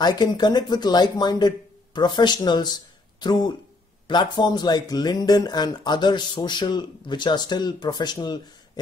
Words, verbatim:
I can connect with like-minded professionals through platforms like LinkedIn and other social, which are still professional